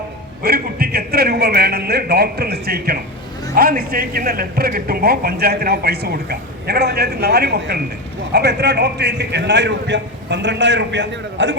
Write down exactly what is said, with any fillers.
ഒരു കുട്ടിക്ക് എത്ര രൂപ വേണമെന്ന് ഡോക്ടർ നിശ്ചയിക്കണം. ആ നിശ്ചയിക്കുന്ന ലെറ്റർ കിട്ടുമ്പോൾ പഞ്ചായത്തിന് ആ പൈസ കൊടുക്കാം. ഞങ്ങളുടെ പഞ്ചായത്തിൽ നാല് മക്കളുണ്ട്. അപ്പൊ എത്ര ഡോക്ടർ എണ്ണായിരം റുപ്യ പന്ത്രണ്ടായിരം റുപ്യ അത്